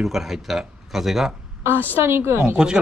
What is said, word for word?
るから入った風が、あ、下に行くように。うん、こっちから